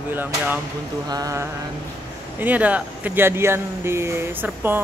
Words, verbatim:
Bilang ya ampun Tuhan. Ini ada kejadian di Serpong.